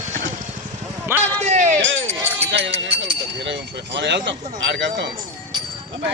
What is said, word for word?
ఇంకా ఏదైనా నిమిషాలు ఉంటుంది ఇరవై ముప్పై మనం వెళ్తాం ఆడికి వెళ్తాం